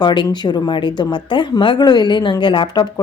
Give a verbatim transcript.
ಪಾಡಿಂಗ್ ಶುರು ಮಾಡಿದ್ದು. ಮತ್ತು ಮಗಳು ಇಲ್ಲಿ ನನಗೆ ಲ್ಯಾಪ್ಟಾಪ್